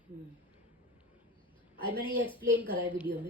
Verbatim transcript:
आई मैंने ये एक्सप्लेन करा है वीडियो में।